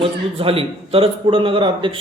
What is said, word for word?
मजबूत झाली तरच पुढे नगराध्यक्ष